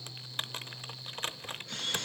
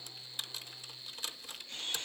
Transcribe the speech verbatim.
(no speech)